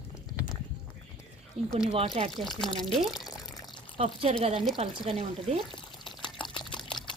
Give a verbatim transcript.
ఇంకొన్ని water add చేస్తున్నానండి. పప్పుచారు కదండి, పలచగానే ఉంటుంది.